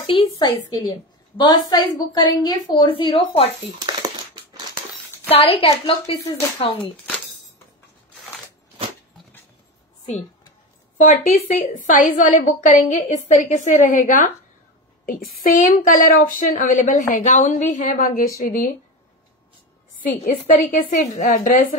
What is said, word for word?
Forty size के लिए burst size book करेंगे फोर जीरो फोर्टी। सारे कैटलॉग पीसेस दिखाऊंगी। सी फोर्टी साइज वाले बुक करेंगे, इस तरीके से रहेगा। सेम कलर ऑप्शन अवेलेबल है, गाउन भी है भाग्यश्री दी। सी इस तरीके से ड्रेस